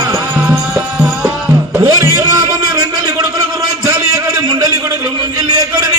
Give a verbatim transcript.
ఓరి రామన్న రెండలి కొడుకులకు రాజ్యాలు ఎక్కడి ముండలి కొడుకులు ముంగిలి ఎక్కడి